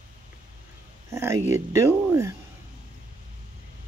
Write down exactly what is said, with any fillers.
How you doing?